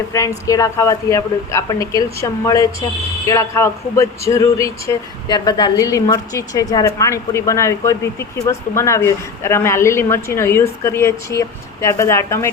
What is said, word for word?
Friends, કેળા ખાવાથી આપણે આપણને કેલ્શિયમ મળે છે. કેળા ખાવા ખૂબ જ જરૂરી છે. ત્યારબાદ આ લીલી મરચી છે. જ્યારે પાણીપુરી બનાવી, કોઈ બી તીખી વસ્તુ બનાવી હોય ત્યારે અમે આ લીલી મરચીનો યુઝ કરીએ છીએ. ત્યારબાદ આ ટમેટા